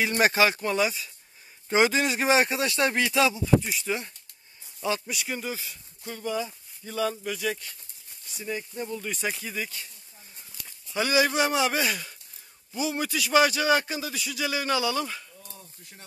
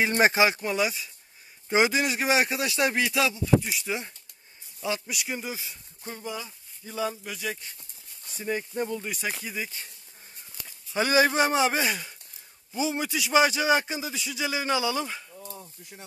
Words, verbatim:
İlme kalkmalar. Gördüğünüz gibi arkadaşlar bir iltihap düştü. altmış gündür kurbağa, yılan, böcek, sinek ne bulduysak yedik. Halil İbrahim abi, bu müthiş macera hakkında düşüncelerini alalım. Oh, düşüne